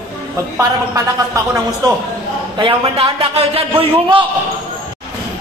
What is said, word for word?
Para magpalakas pa ako ng gusto. Kaya umanda-handa kayo dyan, boy hungo!